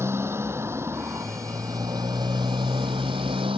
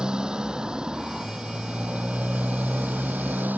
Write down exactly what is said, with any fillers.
(no speech)